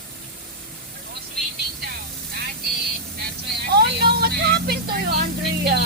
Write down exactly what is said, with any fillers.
Oh no, what happened to you, Andrea?